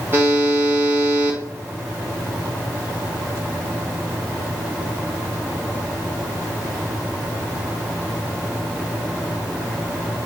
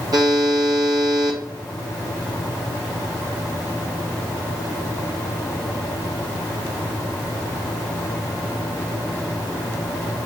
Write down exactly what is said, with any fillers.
(no speech)